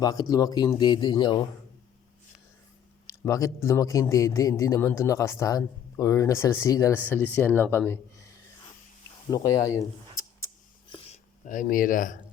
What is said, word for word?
Bakit lumaki yung dede niya, oh? Bakit lumaki yung dede? Hindi naman ito nakastahan. Or nasalisihan lang kami. Ano kaya yun? Ay, Mira.